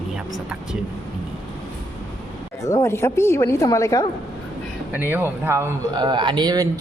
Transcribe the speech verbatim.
นี่ครับสตั๊กชื่อนี่สวัสดีครับพี่วันนี้ทำอะไรครับวันนี้ผมทำเอ่ออันนี้เป็น